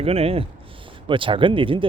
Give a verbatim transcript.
이거는 뭐 작은 일인데